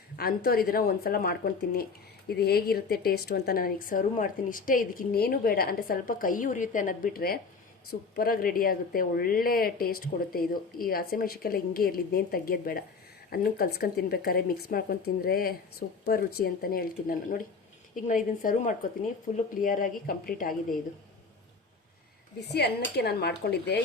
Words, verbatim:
ಅಂಥವ್ರು ಇದನ್ನು ಒಂದ್ಸಲ ಮಾಡ್ಕೊತೀನಿ. ಇದು ಹೇಗಿರುತ್ತೆ ಟೇಸ್ಟು ಅಂತ ನನಗೆ ಸರ್ವ್ ಮಾಡ್ತೀನಿ. ಇಷ್ಟೇ, ಇದಕ್ಕೆ ಇನ್ನೇನು ಬೇಡ. ಅಂದರೆ ಸ್ವಲ್ಪ ಕೈ ಉರಿಯುತ್ತೆ ಅನ್ನೋದು ಬಿಟ್ಟರೆ ಸೂಪರಾಗಿ ರೆಡಿ ಆಗುತ್ತೆ. ಒಳ್ಳೆ ಟೇಸ್ಟ್ ಕೊಡುತ್ತೆ ಇದು. ಈ ಹಸಿಮೆಣ್ಸಿಕಾಯಿ ಹಿಂಗೆ ಇರಲಿ, ಇದನ್ನೇನು ತೆಗಿಯೋದು ಬೇಡ. ಅನ್ನಕ್ಕೆ ಕಲ್ಸ್ಕೊಂಡು ತಿನ್ಬೇಕಾದ್ರೆ ಮಿಕ್ಸ್ ಮಾಡ್ಕೊಂಡು ತಿಂದರೆ ಸೂಪರ್ ರುಚಿ ಅಂತಲೇ ಹೇಳ್ತೀನಿ ನಾನು. ನೋಡಿ, ಈಗ ನಾನು ಇದನ್ನು ಸರ್ವ್ ಮಾಡ್ಕೊತೀನಿ. ಫುಲ್ಲು ಕ್ಲಿಯರಾಗಿ ಕಂಪ್ಲೀಟ್ ಆಗಿದೆ ಇದು. ಬಿಸಿ ಅನ್ನಕ್ಕೆ ನಾನು ಮಾಡ್ಕೊಂಡಿದ್ದೆ.